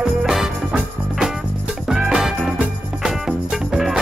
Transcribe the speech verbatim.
(no speech)